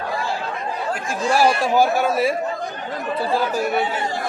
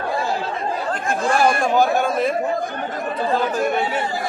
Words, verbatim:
একটি ঘোড়া হত্যা হওয়ার কারণে